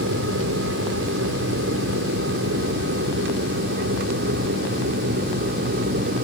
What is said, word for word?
(no speech)